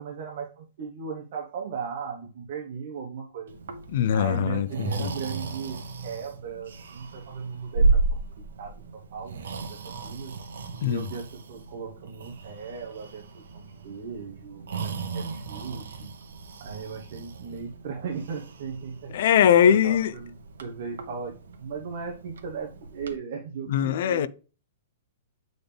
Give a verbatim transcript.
mas era mais com queijo recheado salgado, com pernil, alguma coisa. Não, aí, não entendi. Uma grande quebra, assim, foi quando eu me mudei pra casa de São Paulo, e eu vi as pessoas colocando Nutella dentro do pão de queijo, ketchup. Aí eu achei meio estranho, assim. É, e... Você vê e fala, mas não é assim que você deve comer, né? É.